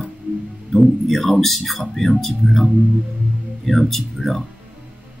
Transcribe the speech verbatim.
Donc il ira aussi frapper un petit peu là et un petit peu là.